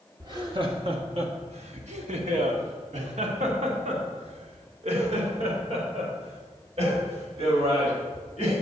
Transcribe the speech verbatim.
Yeah. Yeah, right.